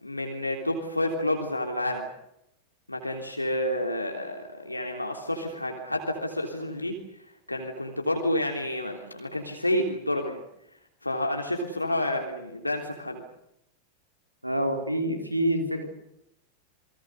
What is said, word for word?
من توب فايف بلوجرز على العالم، ما كانش يعني ما اثرش في حاجه. حتى بس الاستاذ دي كان كنت برضه يعني ما كانش سيء للدرجه، فانا شايف بصراحه يعني لا يستحق. هو في في فكره